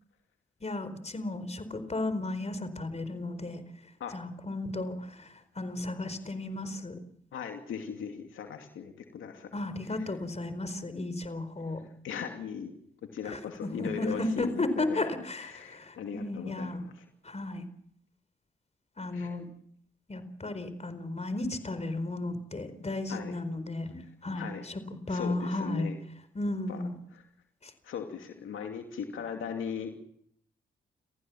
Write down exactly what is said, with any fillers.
いや、うちも食パン毎朝食べるので、じゃああ、今度、あの、探してみます。はい、ぜひぜひ探してみてください。あ、ありがとうございます。いい情報。いや、いい、こちらこそいろいろ教えていただいてありがとうございいや、ます。はい。あの、やっぱり、あの、毎日食べるものって大事なはい、ので、はい。はい、食パン、そうですはい。ね。うやっぱ、ん。そうですよね。毎日体に